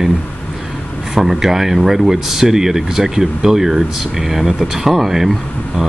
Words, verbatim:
from a guy in Redwood City at Executive Billiards, and at the time uh,